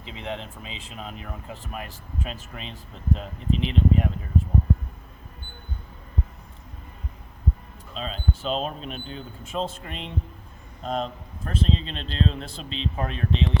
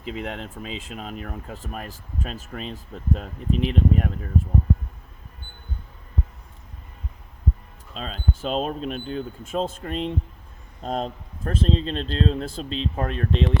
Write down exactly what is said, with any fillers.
give you that information on your own customized trench screens, but uh, if you need it, we have it here as well. Alright, so what we're going to do, the control screen, uh, first thing you're going to do, and this will be part of your daily